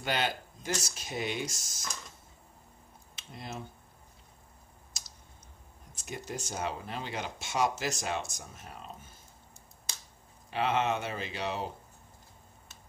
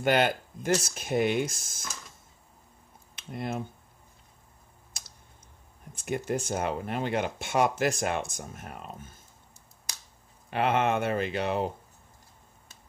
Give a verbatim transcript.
that this case, yeah, let's get this out. Now we got to pop this out somehow. Ah, there we go.